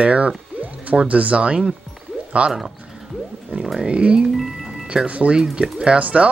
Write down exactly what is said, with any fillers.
there for design? I don't know. Anyway, carefully get past that.